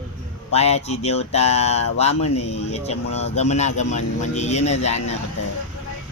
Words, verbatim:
पायाची देवता वामन आहे, याच्यामुळं गमनागमन म्हणजे येणं जाणं होतं.